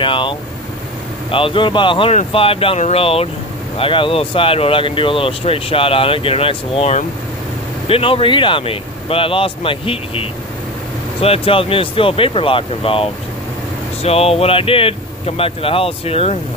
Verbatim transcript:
Now, I was doing about one hundred five down the road. I got a little side road, I can do a little straight shot on it, get it nice and warm. Didn't overheat on me, but I lost my heat heat. So that tells me there's still a vapor lock involved. So what I did, come back to the house here,